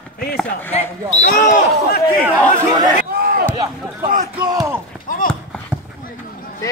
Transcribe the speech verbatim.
Presa! ¡Marco! ¡Vamos!